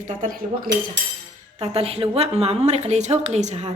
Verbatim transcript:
طاطا الحلوه قليتها، طاطا الحلوه ما عمري قليتها وقليتها.